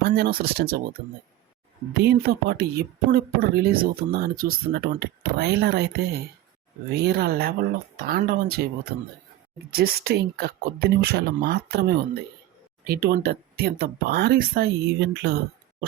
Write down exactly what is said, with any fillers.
స్పందన సృష్టించబోతుంది. దీంతో పాటు ఎప్పుడెప్పుడు రిలీజ్ అవుతుందా అని చూస్తున్నటువంటి ట్రైలర్ అయితే వేరే లెవెల్లో తాండవం చేయబోతుంది. జస్ట్ ఇంకా కొద్ది నిమిషాలు మాత్రమే ఉంది. ఇటువంటి అత్యంత భారీ స్థాయి ఈవెంట్లు